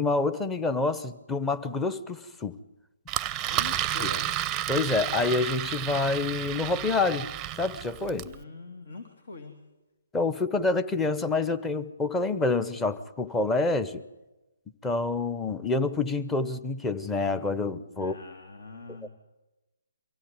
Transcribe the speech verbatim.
Uma outra amiga nossa do Mato Grosso do Sul. Mentira. Pois é, aí a gente vai no Hop Hari, sabe? Já foi? Hum, nunca fui. Então, eu fui quando era criança, mas eu tenho pouca lembrança já, que ficou colégio. Então, e eu não podia ir em todos os brinquedos, né? Agora eu vou. Ah.